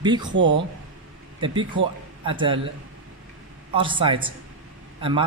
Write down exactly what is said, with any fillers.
big hole, the big hole at the outside, and